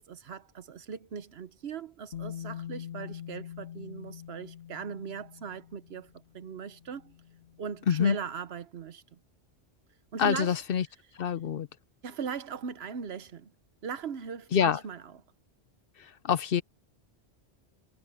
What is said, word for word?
Es hat also, es liegt nicht an dir. Es ist sachlich, weil ich Geld verdienen muss, weil ich gerne mehr Zeit mit dir verbringen möchte und Mhm. schneller arbeiten möchte. Und Also, das vielleicht finde ich total gut. ja, vielleicht auch mit einem Lächeln. Lachen hilft Ja. manchmal auch. Auf je